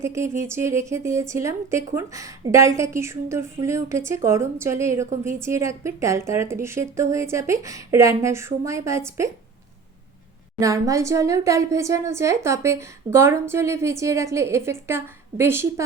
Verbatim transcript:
থেকে ভিজিয়ে রেখে দিয়েছিলাম। দেখুন ডালটা কি সুন্দর ফুলে উঠেছে। গরম জলে এরকম ভিজিয়ে রাখবেন, ডাল তাড়াতাড়ি সেদ্ধ হয়ে যাবে, রান্নার সময় বাঁচবে। নর্মাল জলেও ডাল ভেজানো যায়, তবে গরম জলে ভিজিয়ে রাখলে এফেক্টটা বেশি